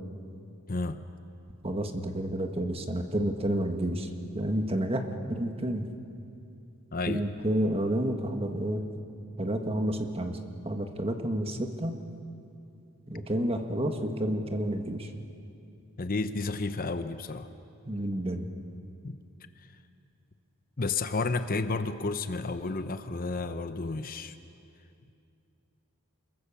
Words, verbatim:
اه. خلاص انت كده كده بتدرس السنة، الترم التاني ما تجيش، يعني انت نجحت في الترم التاني. ايوه. الترم الأولاني تحضر ايه؟ تلاتة هم ستة مثلا، تحضر تلاتة من الستة وتنجح خلاص، والترم التاني ما تجيش. دي دي سخيفه قوي دي بصراحه. جدا. بس حوار انك تعيد برضو الكورس من اوله لاخره ده برضو مش